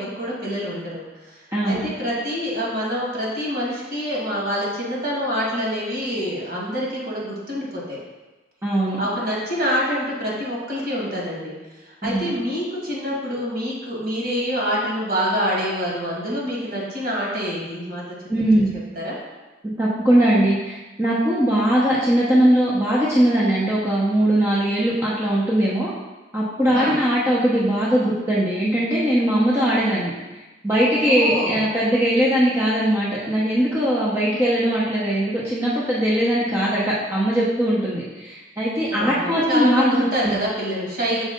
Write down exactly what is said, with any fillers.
కూడా పిల్లలుండరు. ఆ! అయితే ప్రతి ఆహ్, మనం ప్రతి మనిషికి మ వాళ్ళ చిన్నతనం ఆటలనేవి అందరికీ కూడా గుర్తుండిపోతాయి. అవును. ఒక నచ్చిన ఆటంటూ ప్రతి ఒక్కళ్ళకి ఉంటదండి. అయితే అవును. మీకు చిన్నప్పుడు మీకు మీరే ఆటలు బాగా ఆడేవారు? అందులో మీకు నచ్చిన ఆట ఏది? మాతో చ్ కొంచెం హ్మ్. చెప్తారా? తప్పకుండా అండి. నాకు బాగా చిన్నతనంలో బాగా చిన్నదాన్ని. అంటే ఒక మూడు, నాలుగు ఏళ్ళు అట్లా ఉంటుందేమో. అప్పుడు ఆ! ఆడిన ఆట ఒకటి బాగా గుర్తండి. ఏంటంటే నేను మా అమ్మతో ఆడేదాన్ని. బయటికి ఓహ్! ఆహ్, పెద్దగా ఎళ్ళేదాన్ని కాదనమాట. నాకెందుకో బయటికెళ్ళడం అట్లాగా ఎందుకో చిన్నప్పుడు పెద్ద ఎళ్ళేదాన్ని కాదట. అమ్మ చెప్తూ ఉంటుంది. అయితే ఆట ఓహో! మాత్రం చాలా బాగా మందుంటారు గుర్తుంది. కదా! పిల్లలు షైగా